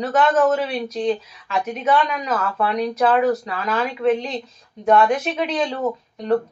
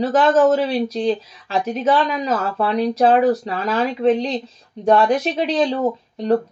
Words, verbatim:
గా గౌరవించి అతిథిగా నన్ను ఆహ్వానించాడు. స్నానానికి వెళ్ళి ద్వాదశి గడియలు లుప్త